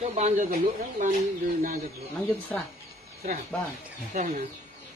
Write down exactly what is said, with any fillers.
Cho ban giờ còn lụa đó, ban giờ nào giờ lụa? Ban giờ serah. Serah. Ban. Serah.